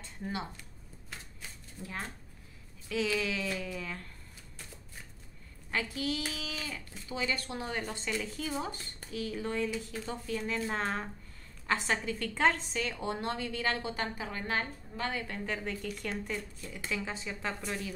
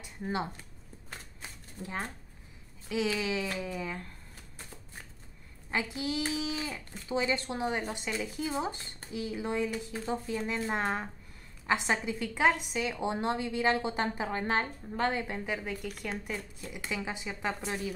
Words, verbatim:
no. ¿Ya? Eh, aquí tú eres uno de los elegidos y los elegidos vienen a, a sacrificarse o no a vivir algo tan terrenal. Va a depender de que gente tenga cierta prioridad.